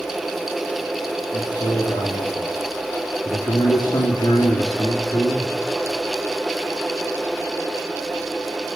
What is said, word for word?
Recommendation plan is something